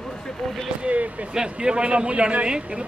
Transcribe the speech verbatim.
କିଏ କହିଲା ମୁଁ ଜାଣିନି କିନ୍ତୁ